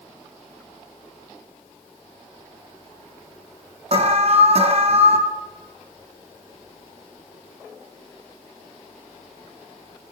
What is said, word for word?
(no speech)